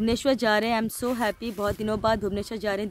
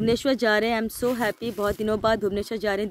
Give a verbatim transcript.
भुवनेश्वर जा रहे हैं। आई एम सो हैप्पी, बहुत दिनों बाद भुवनेश्वर जा रहे हैं।